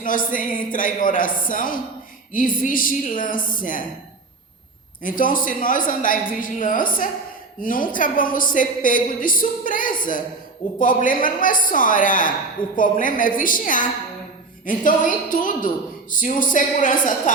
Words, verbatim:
nós temos que entrar em oração e vigilância. Então, se nós andar em vigilância, nunca vamos ser pegos de surpresa. O problema não é só orar, o problema é vigiar. Então, em tudo, se o segurança está